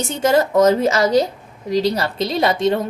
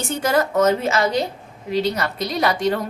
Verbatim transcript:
इसी तरह और भी आगे रीडिंग आपके लिए लाती रहूँगी।